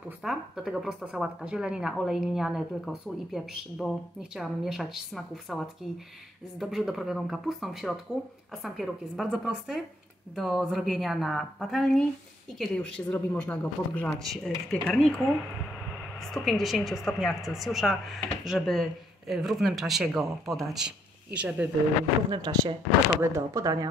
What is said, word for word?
Pusta. Do tego prosta sałatka, zielenina, olej lniany, tylko sól i pieprz, bo nie chciałam mieszać smaków sałatki z dobrze doprawioną kapustą w środku. A sam pieróg jest bardzo prosty do zrobienia na patelni i kiedy już się zrobi, można go podgrzać w piekarniku w stu pięćdziesięciu stopniach Celsjusza, żeby w równym czasie go podać i żeby był w równym czasie gotowy do podania.